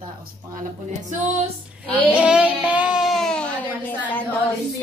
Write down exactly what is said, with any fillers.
Sa pangalan po ni Jesus. Amen. Amen. Father, Son, Holy Spirit.